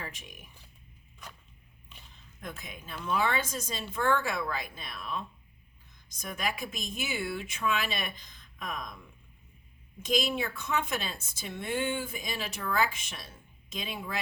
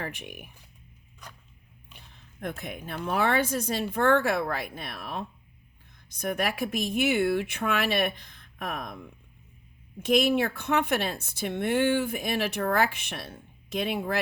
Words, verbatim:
energy. Okay, now Mars is in Virgo right now, so that could be you trying to um, gain your confidence to move in a direction, getting ready.